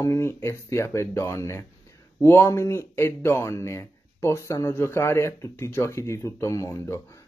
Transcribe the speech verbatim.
uomini e sia per donne. Uomini e donne possano giocare a tutti i giochi di tutto il mondo.